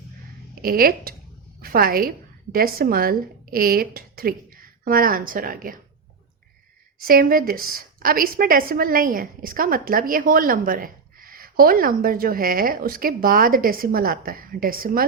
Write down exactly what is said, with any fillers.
Eight five decimal eight three हमारा answer आ गया। Same with this, अब इसमें डेसिमल नहीं है, इसका मतलब ये होल नंबर है। होल नंबर जो है उसके बाद डेसिमल आता है, डेसिमल